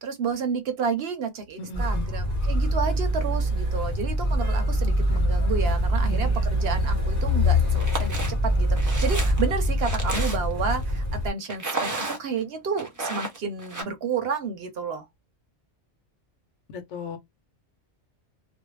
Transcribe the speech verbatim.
terus bosan dikit lagi ngecek Mhm. Instagram, kayak gitu aja terus gitu loh. Jadi itu menurut aku sedikit mengganggu ya, karena akhirnya pekerjaan aku itu nggak selesai dengan cepat gitu. Jadi bener sih kata kamu bahwa attention span itu kayaknya tuh semakin berkurang gitu loh. Betul.